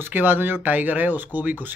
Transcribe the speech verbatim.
उसके बाद में जो टाइगर है उसको भी घुसे